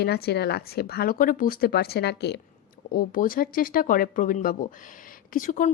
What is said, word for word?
চেনা চেনা লাগছে, ভালো করে বুঝতে পারছে না কে। ও বোঝার চেষ্টা করে প্রবীণবাবু। কিছুক্ষণ